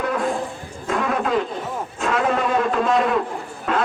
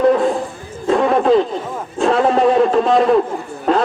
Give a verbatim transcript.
శ్రీమతి శాలమ్మ గారి కుమారుడు